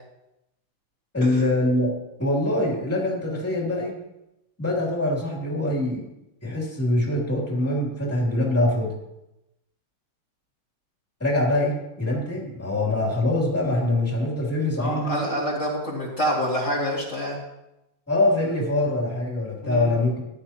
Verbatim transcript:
ال... ال- والله لك ان تتخيل بقى ايه. بدأ طبعا يا صاحبي هو ي- يحس بشوية توتر. المهم فتح الدولاب لقى فاضي. رجع بقى ايه ينام تاني. ما هو ما خلاص بقى، ما احنا مش هنفضل فاهمني صاحيين اه، قال قال لك ده ممكن من التعب ولا حاجة، قشطة يعني. اه فاهمني، فار ولا حاجة ولا بتاع ولا مم. ممكن